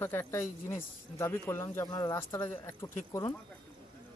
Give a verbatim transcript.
একটাই জিনিস দাবি করলাম যে আপনারা রাস্তাটা একটু ঠিক করুন।